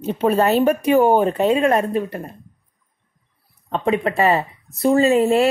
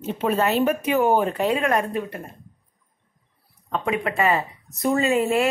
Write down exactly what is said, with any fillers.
இப்பொழுது ஐம்பத்தி ஓரு கயிறுகள் அறுந்து விட்டன. அப்படிப்பட்ட சூழ்நிலையிலே